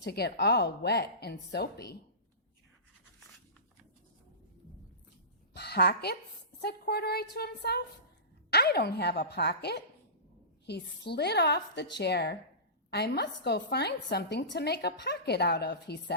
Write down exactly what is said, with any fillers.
to get all wet and soapy. Pockets, said Corduroy to himself. I don't have a pocket. He slid off the chair. I must go find something to make a pocket out of, he said.